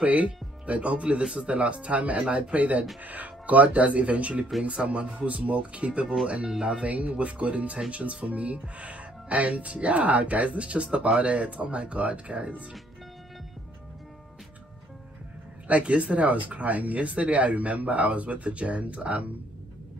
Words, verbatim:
pray that hopefully this is the last time, and I pray that God does eventually bring someone who's more capable and loving with good intentions for me. And yeah, guys, that's just about it. Oh my God, guys. Like yesterday I was crying. Yesterday I remember I was with the gent. Um,